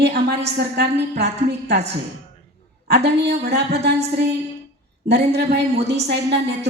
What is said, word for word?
એ અમારી સરકારની પ્રાથમિકતા છે. આદરણીય વડાપ્રધાન શ્રી નરેન્દ્રભાઈ મોદી સાહેબના નેતૃત્વ